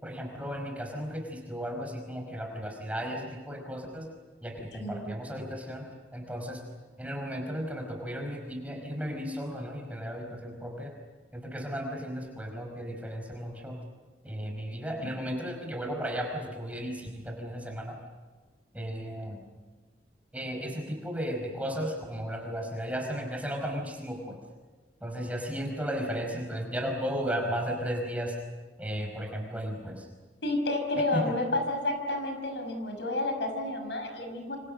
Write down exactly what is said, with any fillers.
Por ejemplo, en mi casa nunca existió algo así como que la privacidad y ese tipo de cosas, ya que compartíamos habitación. Entonces, en el momento en el que me tocó ir a vivir, irme irme a vivir solo, ¿no? Y tener habitación propia, siento que es un antes y un después, ¿no? Que diferencia mucho eh, mi vida. En el momento en el que vuelvo para allá, pues que voy de visita fines de semana, eh, eh, ese tipo de, de cosas como la privacidad ya se me ya se nota muchísimo, pues. Entonces ya siento la diferencia, entonces ya no puedo durar más de tres días, eh, por ejemplo, ahí pues. Sí, te creo, a mí me pasa exactamente lo mismo. Yo voy a la casa de mi mamá y el mismo